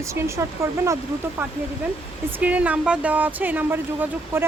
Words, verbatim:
Screenshot করবেন আর দ্রুত পাঠিয়ে দিবেন। স্ক্রিনে নাম্বার দেওয়া আছে, এই নাম্বারে যোগাযোগ করে